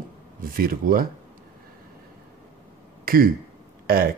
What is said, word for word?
vírgula, que a